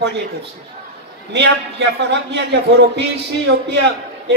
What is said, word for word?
πολίτευσης. Μια, διαφορά, μια διαφοροποίηση η οποία